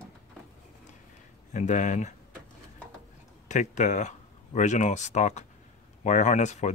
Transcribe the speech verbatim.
and then take the original stock wire harness for